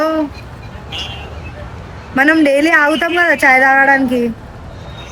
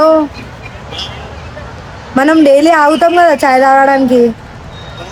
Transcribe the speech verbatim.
మనం డైలీ ఆగుతాం కదా చాయ్ తాగడానికి.